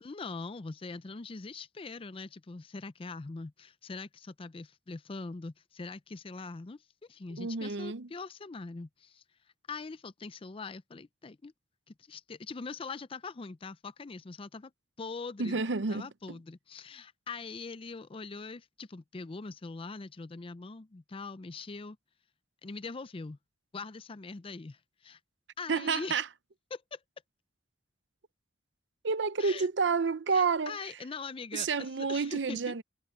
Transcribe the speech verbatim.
Não, você entra num desespero, né? Tipo, será que é arma? Será que só tá blef- blefando? Será que, sei lá, não- enfim, a gente pensa no Uhum. pior cenário. Aí ele falou, tem celular? Eu falei, tenho. Que tristeza. Tipo, meu celular já tava ruim, tá? Foca nisso. Meu celular tava podre. Tava podre. Aí ele olhou e, tipo, pegou meu celular, né? Tirou da minha mão e tal, mexeu. Ele me devolveu. Guarda essa merda aí. Aí, Inacreditável, cara. aí, não, amiga, Isso é muito Rio de Janeiro.